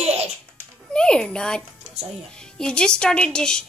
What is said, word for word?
No, you're not. Yes, I am. You just started to sh